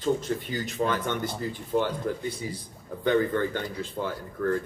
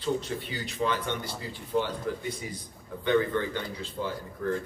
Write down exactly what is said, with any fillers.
Talks of huge fights, undisputed fights, but this is a very, very dangerous fight in the career of